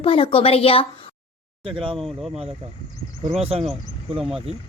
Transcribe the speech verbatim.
బాల కొమరయ్య గ్రామంలో మాదొక కుర్మ సంఘం కులం మాది.